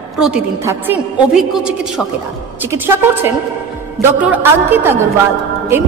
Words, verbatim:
প্রতিদিন থাকছেন অভিজ্ঞ চিকিৎসকেরা। চিকিৎসা করছেন ডক্টর অঙ্কিত আগরওয়াল,